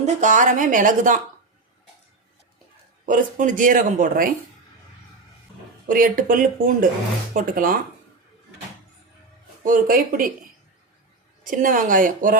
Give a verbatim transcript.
வந்து காரமே மிளகு தான். ஒரு ஸ்பூன் ஜீரகம் போடுறேன். ஒரு எட்டு பல்லு பூண்டு போட்டுக்கலாம். ஒரு கைப்பிடி சின்ன வெங்காயம், ஒரு